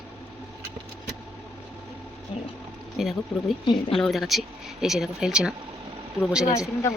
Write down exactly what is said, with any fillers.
এই দেখো পুরোপুরি ভালোভাবে দেখাচ্ছি। এই সে দেখো ফেলছে না, পুরো বসে গেছে।